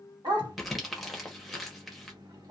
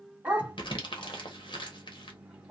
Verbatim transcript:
(no speech)